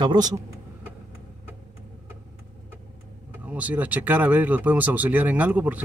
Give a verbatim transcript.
sabroso. Vamos a ir a checar a ver si los podemos auxiliar en algo, porque